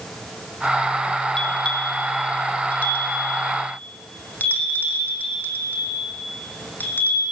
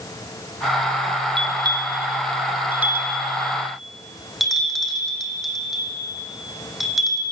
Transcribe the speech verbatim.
(no speech)